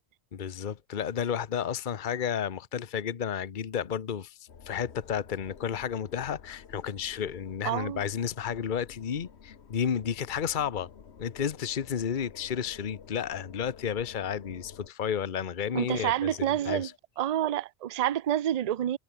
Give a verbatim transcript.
بالظبط. لا ده لوحدها اصلا حاجه مختلفه جدا عن الجيل ده برضو، في في حته بتاعت ان كل حاجه متاحه. احنا ما كانش ان احنا نبقى اه. عايزين نسمع حاجه دلوقتي دي دي دي كانت حاجه صعبه. انت لازم تشتري تنزلي تشتري الشريط. لا دلوقتي يا باشا عادي سبوتيفاي ولا انت انغامي، ساعات نزل اللي انت بتنزل، عايزه. اه لا، وساعات بتنزل الاغنيه